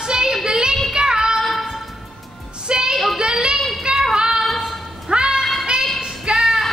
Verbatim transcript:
C op de linkerhand. C op de linkerhand. H, X, K,